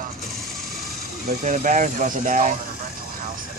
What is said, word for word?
Look for the barrels, busted down.